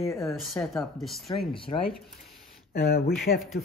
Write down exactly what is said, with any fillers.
uh, set up the strings, right? Uh, we have to